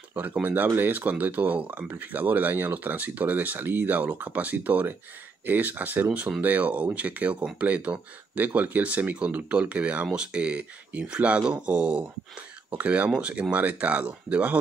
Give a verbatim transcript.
Lo recomendable es, cuando estos amplificadores dañan los transistores de salida o los capacitores, es hacer un sondeo o un chequeo completo de cualquier semiconductor que veamos eh, inflado o, o que veamos en mal estado. Debajo